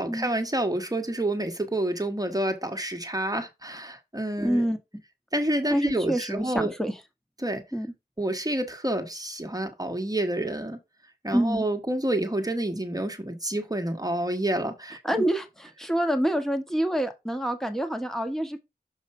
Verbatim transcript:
我开玩笑我说就是我每次过个周末都要倒时差。嗯，嗯，但是但但是有的是确实想时候睡。对，嗯。我是一个特喜欢熬夜的人，然嗯。后工作以后真的已经没有什么机会能熬熬夜了。啊，你这说的没有什么机会能熬，感觉好像熬夜是